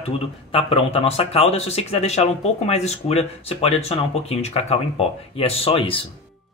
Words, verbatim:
tudo, tá pronta a nossa calda. Se você quiser deixar ela um pouco mais escura, você pode adicionar um pouquinho de cacau em pó. E é só isso.